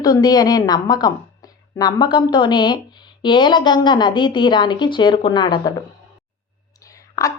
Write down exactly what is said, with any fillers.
తుంది అనే నమ్మకం నమ్మకంతోనే ఏలగంగ నదీ తీరానికి చేరుకున్నాడు అతడు.